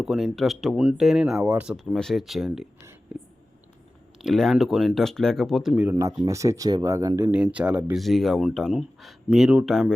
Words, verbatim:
కొని ఇంట్రెస్ట్ ఉంటేనే నా వాట్సాప్కి మెసేజ్ చేయండి. ల్యాండ్ కొని ఇంట్రెస్ట్ లేకపోతే మీరు నాకు మెసేజ్ చేయబాగండి. నేను చాలా బిజీగా ఉంటాను. మీరు టైం